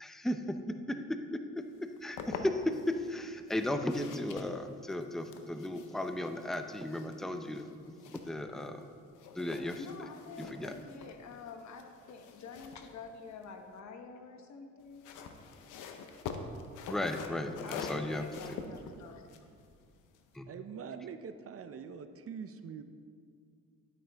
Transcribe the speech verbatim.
Hey, don't forget to uh to, to to do follow me on the I G. Remember I told you to, to uh do that yesterday. You forgot. Yeah, um, I think don't you go to your like bio or something? Right, right. That's all you have to do. Hey, my nigga Tyler, you're too smooth.